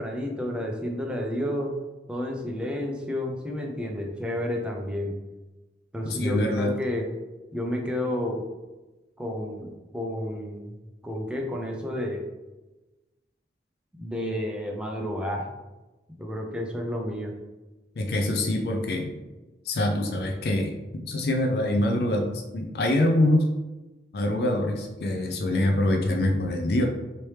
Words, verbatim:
tempranito, agradeciéndole a Dios, todo en silencio, ¿sí me entiendes? Chévere también. Entonces Sí, es yo creo verdad. que yo me quedo con, con, ¿con qué? Con eso de, de madrugar. Yo creo que eso es lo mío. Es que eso sí, porque, o sea, tú sabes que eso sí es verdad, hay madrugadas. Hay algunos madrugadores que suelen aprovechar mejor el día.